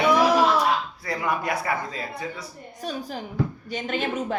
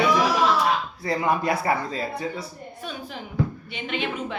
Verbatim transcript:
Saya melampiaskan gitu ya. Terus sun sun, genrenya berubah.